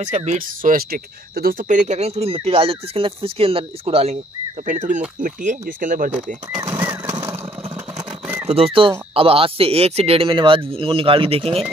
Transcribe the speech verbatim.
इसका बीट्स सोया स्टिक। तो दोस्तों पहले क्या करेंगे, थोड़ी मिट्टी डाल देते हैं इसके अंदर, फिर इसके अंदर इसको डालेंगे। तो पहले थोड़ी मिट्टी है जिसके अंदर भर देते हैं। तो दोस्तों अब आज से एक से डेढ़ महीने बाद इनको निकाल के देखेंगे।